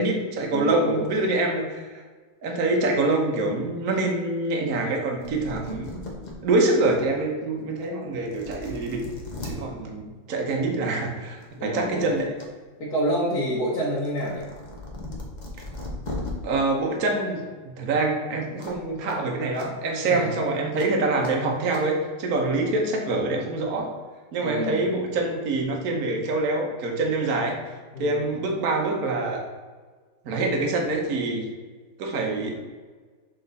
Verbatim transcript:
nhịp chạy cầu lông, ví dụ như em em thấy chạy cầu lông kiểu nó nên nhẹ nhàng ấy, còn thi thoảng đuối sức rồi thì em mới, mới thấy mọi người kiểu chạy đi đi, chứ còn chạy tennis là phải chắc cái chân đấy. Cái cầu lông thì bộ chân nó như nào nhỉ? Ờ, bộ chân thật ra em, em cũng không thạo về cái này lắm, em xem xong rồi em thấy người ta làm thì em học theo ấy, chứ còn lý thuyết sách vở thì em không rõ. Nhưng mà em thấy bộ chân thì nó thiên về khéo léo, kiểu chân êm dài ấy. Thì em bước ba bước là là hết được cái sân đấy, thì cứ phải